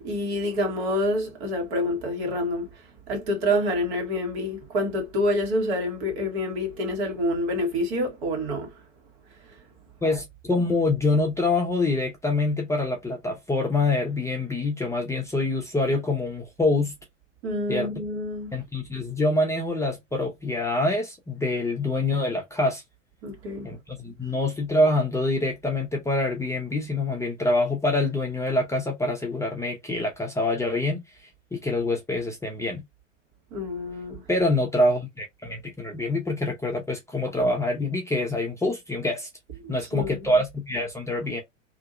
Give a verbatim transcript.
Y digamos, o sea, pregunta así random. Al tú trabajar en Airbnb, cuando tú vayas a usar en Airbnb, ¿tienes algún beneficio o no? Pues como yo no trabajo directamente para la plataforma de Airbnb, yo más bien soy usuario como un host, ¿cierto? Mm, Entonces yo manejo las propiedades del dueño de la casa. ok. Entonces no estoy trabajando directamente para Airbnb, sino más bien trabajo para el dueño de la casa para asegurarme de que la casa vaya bien y que los huéspedes estén bien. Mm, Pero no trabajo directamente con Airbnb porque recuerda pues cómo trabaja Airbnb, que es hay un host y un guest. No es como que sí. todas las propiedades son de Airbnb.